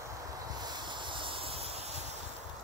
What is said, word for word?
(no speech)